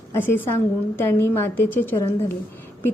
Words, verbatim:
असे सांगून त्यांनी मातेचे चरण धरले.